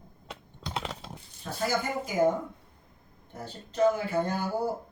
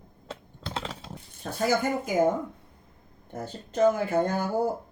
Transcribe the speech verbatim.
자, 사격해볼게요. 자, 십 점을 겨냥하고